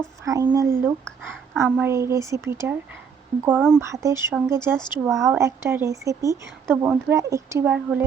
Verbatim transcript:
Final look আমার এই রেসিপিটার, গরম ভাতের সঙ্গে জাস্ট ওয়াও একটা রেসিপি। তো বন্ধুরা একটিবার হলে